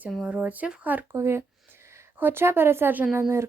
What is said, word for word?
цьому році в Харкові. Хоча пересаджена нирка